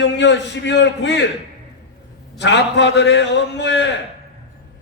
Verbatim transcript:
십육년 십이월 구일 좌파들의 업무에